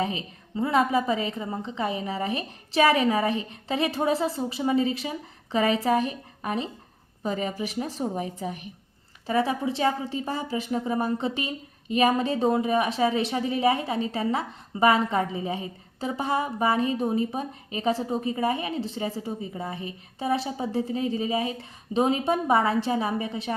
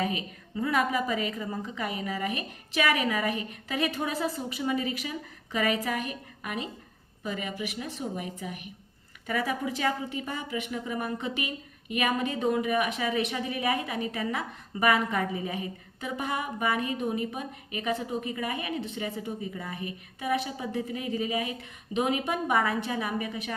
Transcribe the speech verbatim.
आहे, म्हणून आपला पर्याय क्रमांक काय येणार आहे, चार येणार आहे। तर हे थोडंसं सूक्ष्म निरीक्षण करायचं आहे आणि पर्याय प्रश्न सोडवायचा आहे। तर आता पुढची आकृती पहा, प्रश्न क्रमांक तीन। यामध्ये दोन अशा रेषा दिलेल्या आहेत आणि त्यांना बाण काढलेले आहेत। तर पहा, बाण हे दोन्ही पण एकाचं टोक इकडे आहे आणि दुसऱ्याचं टोक इकडे आहे। तर अशा पद्धतीने दिलेले आहेत। दोन्ही पण बाणांच्या लांब्या कशा